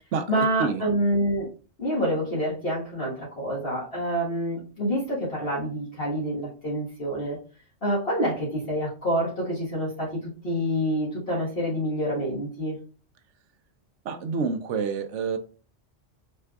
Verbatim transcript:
Ma, uhm, Ma, sì. uhm, io volevo chiederti anche un'altra cosa. Uhm, visto che parlavi di cali dell'attenzione, uhm, quand'è che ti sei accorto che ci sono stati tutti tutta una serie di miglioramenti? Ma dunque, uhm